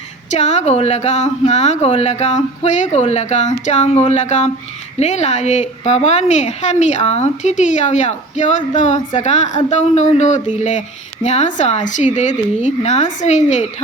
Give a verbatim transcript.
ကြားကို၎င်းငါးကို၎င်းခွေးကို၎င်းကြောင်ကို၎င်းလေးလာ၍ဘဝနှင့်ဟပ်မိအောင်ထိထိရောက်ရောက်ပြောသောစကားအသုံးနှုန်းတို့သည်လည်းများစွာရှိသေးသည်နားဆွင့်၍